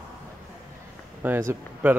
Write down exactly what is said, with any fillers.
Is it better?